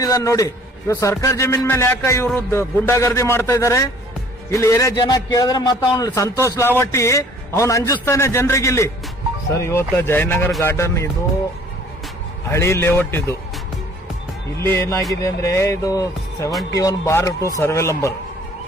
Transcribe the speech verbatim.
ನೋಡಿ ಇವ್ ಸರ್ಕಾರಿ ಜಮೀನ್ ಮೇಲೆ ಯಾಕ ಇವರು ಗುಂಡಾಗರ್ದಿ ಮಾಡ್ತಾ ಇದಾರೆ. ಇಲ್ಲಿ ಏನೇ ಜನ ಕೇಳಿದ್ರೆ ಮತ್ತ ಅವ್ನು ಸಂತೋಷ್ ಲಾವಟ್ಟಿ ಅವ್ನು ಅಂಜಿಸ್ತಾನೆ ಜನರಿಗೆ. ಇಲ್ಲಿ ಸರ್ ಇವತ್ತ ಜಯನಗರ ಗಾರ್ಡನ್ ಇದು ಹಳಿ ಲೇಔಟ್. ಇದು ಇಲ್ಲಿ ಏನಾಗಿದೆ ಅಂದ್ರೆ ಇದು seventy one bar two survey number